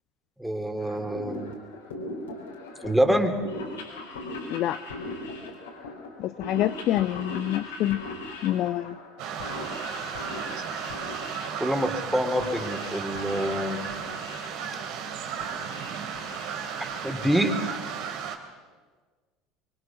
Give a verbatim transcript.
آه، اللبن. لا، بس حاجات يعني من نفس النوعية. كل ما تحطها على النار تجمد ال- الدقيق.